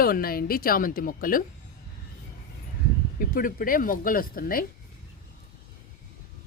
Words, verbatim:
ఉన్నాయండి చామంతి మొక్కలు. ఇప్పుడిప్పుడే మొగ్గలు వస్తున్నాయి.